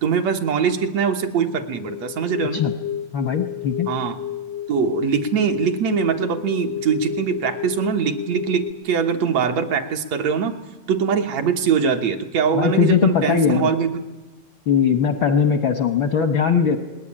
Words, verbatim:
तुम्हें बस नॉलेज कितना है उससे कोई फर्क नहीं पड़ता, समझ रहे हो अच्छा। ना? हाँ भाई ठीक है। हाँ, तो लिखने लिखने में मतलब अपनी जो जितनी भी प्रैक्टिस हो ना, लिख लिख लिख के अगर तुम बार बार प्रैक्टिस कर रहे हो ना, तो तुम्हारी हैबिट सी हो जाती है। तो क्या होगा भाई ना कि तुझे जब तो तुम पता टेंस ही है ना, हॉल में, कि मैं पढ़ने में कैसा हूँ, मैं थोड़ा ध्यान नहीं देता।